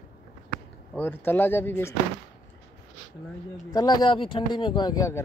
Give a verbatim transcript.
और तलाजा भी बेचते हैं। तलाजा भी ठंडी में क्या करें।